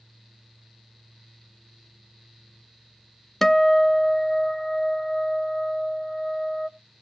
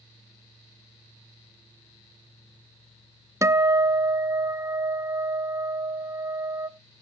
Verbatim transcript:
(no speech)